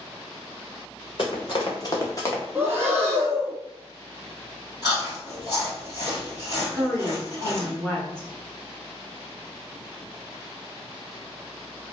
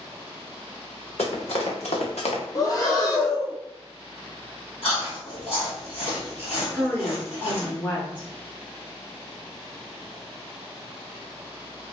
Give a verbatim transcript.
Korean and what?